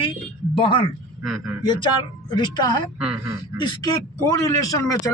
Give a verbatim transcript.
बहन, ये चार रिश्ता है। इसके को रिलेशन में चले